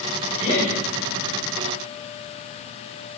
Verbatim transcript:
(no speech)